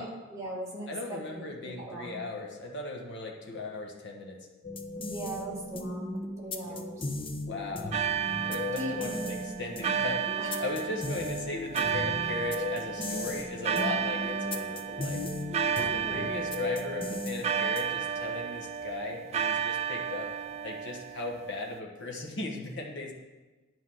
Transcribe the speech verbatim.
Yeah, I wasn't I don't expecting remember it to it being that three long. hours. I thought it was more like two hours, ten minutes. Yeah, it was long, three hours. Wow. Well, you must have watched an extended cut. I was just going to say that the Phantom Carriage as a story is a lot like It's a Wonderful Life. Because the previous driver of the Phantom Carriage is telling this guy who's just picked up, like, just how bad of a person he's been based